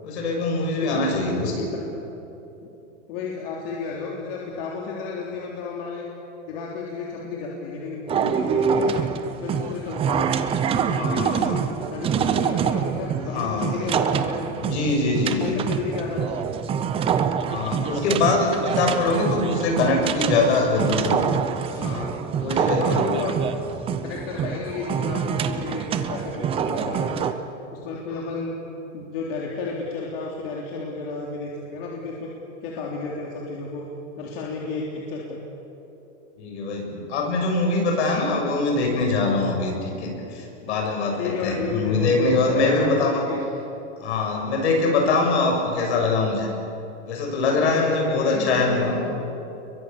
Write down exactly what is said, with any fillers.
तो चलो एकदम मूवीज में आना चाहिए उसके ऊपर। वही आप सही कह रहे हो, जैसे किताबों से तरह जल्दी मतलब हमारे दिमाग में चीज़ें छप नहीं जाती, लेकिन जी जी जी उसके बाद किताब पढ़ोगे तो उससे कनेक्ट भी ज़्यादा जो डायरेक्टर है पिक्चर का उसकी डायरेक्शन वगैरह भी देख सकते हैं ना, क्योंकि उसमें क्या काबिलियत है सब चीज़ों को दर्शाने की एक पिक्चर का। ठीक है भाई, आपने जो मूवी बताया ना वो मैं देखने जा रहा हूँ अभी। ठीक है, बाद में बात करते हैं, मूवी देखने के बाद मैं भी बताऊँगा। हाँ, मैं देख के बताऊँगा आपको कैसा लगा मुझे। वैसे तो लग रहा है मुझे बहुत अच्छा है।